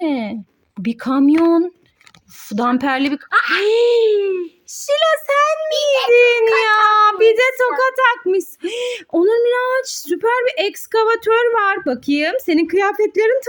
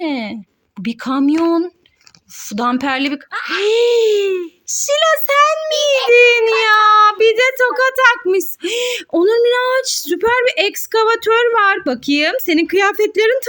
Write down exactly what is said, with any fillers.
ne? Bir kamyon. Uf, damperli bir... Şila sen miydin ya? Bir de toka takmış. Onur Miraç, süper bir ekskavatör var. Bakayım senin kıyafetlerin